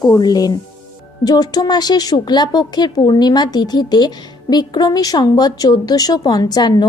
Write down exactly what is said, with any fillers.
করলেন। জ্যৈষ্ঠ মাসের শুক্লাপক্ষের পূর্ণিমা তিথিতে বিক্রমী সংবৎ চোদ্দশো পঞ্চান্ন